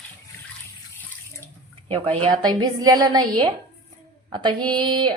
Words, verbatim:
हे बघा, हे आता भिजलेलं नाहीये. आता ही